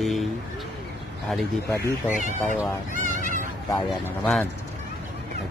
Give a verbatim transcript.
holiday pa dito sa Taiwan, kaya na naman.